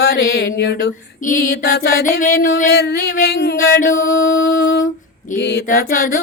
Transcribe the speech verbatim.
వరేణ్యుడు గీత చదివెను వెర్రి వెంగడు గీత చదువు